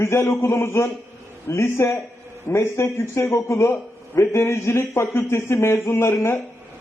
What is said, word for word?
Güzel okulumuzun lise, meslek yüksekokulu ve denizcilik fakültesi mezunlarını